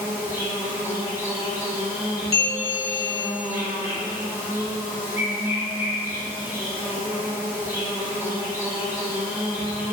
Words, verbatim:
(no speech)